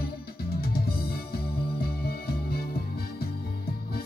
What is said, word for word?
(no speech)